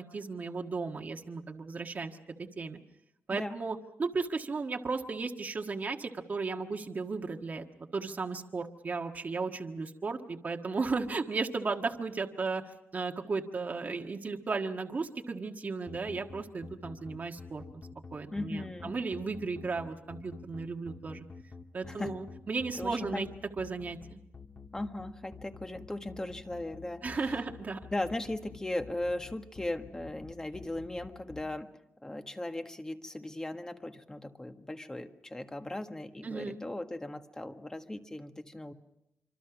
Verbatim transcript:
травматизм моего дома, если мы как бы возвращаемся к этой теме. Да. Поэтому, ну, плюс ко всему, у меня просто есть еще занятия, которые я могу себе выбрать для этого. Тот же самый спорт. Я вообще, я очень люблю спорт, и поэтому мне, чтобы отдохнуть от э, э, какой-то интеллектуальной нагрузки когнитивной, да, я просто иду там занимаюсь спортом спокойно. Мне, Мгм. там, или в игры играю, вот в компьютерные люблю тоже. Поэтому мне Ты очень несложно хай найти такое занятие. Ага, хай-тек уже, ты очень тоже человек, да. Да. Да, знаешь, есть такие э, шутки, э, не знаю, видела мем, когда э, человек сидит с обезьяной напротив, ну, такой большой, человекообразный, и говорит: Мгм. о, ты там отстал в развитии, не дотянул